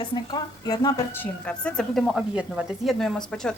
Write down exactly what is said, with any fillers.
І одна перчинка. Все це будемо об'єднувати. З'єднуємо спочатку